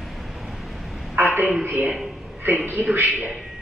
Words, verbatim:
Atenție! Se închid ușile.